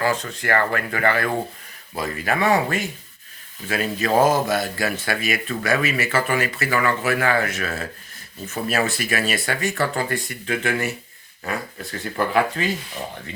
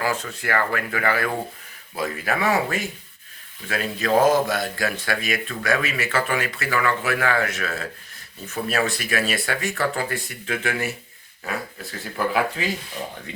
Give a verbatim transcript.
associé à Arwen Delaréo? Bon, évidemment, oui. Vous allez me dire, oh, bah, gagne sa vie et tout. Ben oui, mais quand on est pris dans l'engrenage, euh, il faut bien aussi gagner sa vie quand on décide de donner. Hein, parce que c'est pas gratuit. Alors,